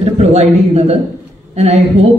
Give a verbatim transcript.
Provide ചെയ്യുന്നത്. And I hope